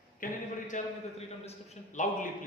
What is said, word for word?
Can anybody tell me the three-term description? Loudly, please.